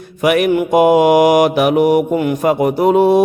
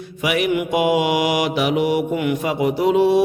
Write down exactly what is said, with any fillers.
فإن قاتلوكم فاقتلوا